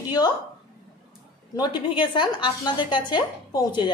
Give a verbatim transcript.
Video notification আপনাদের কাছে পৌঁছে যাবে।